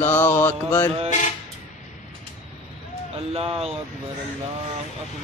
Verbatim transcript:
अल्लाहु अकबर, अल्लाहु अकबर, अल्लाहु अकबर।